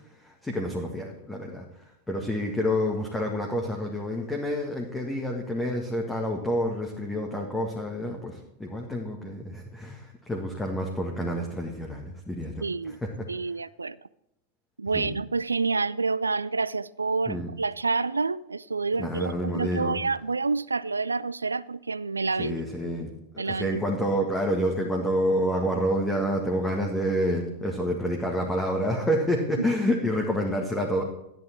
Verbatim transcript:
Sí que no suelo fiar, la verdad. Pero si quiero buscar alguna cosa, rollo, ¿en qué, mes, en qué día de qué mes tal autor escribió tal cosa? Pues igual tengo que, que buscar más por canales tradicionales, diría yo. Sí, sí, de acuerdo. Bueno, pues genial, Breogán, gracias por, por la charla, estuvo divertido. Nada, lo mismo Creo que voy a, digo. voy a buscar lo de la rosera porque me la Sí, vendí, sí. me la Es que en vendí. cuanto, claro, yo es que en cuanto hago arroz ya tengo ganas de eso, de predicar la palabra y recomendársela a todos.